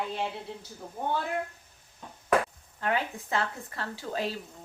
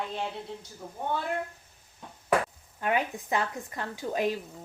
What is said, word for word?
I add it into the water. All right, the stock has come to a